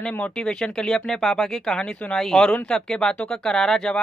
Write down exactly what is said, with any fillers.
ने मोटिवेशन के लिए अपने पापा की कहानी सुनाई और उन सबके बातों का करारा जवाब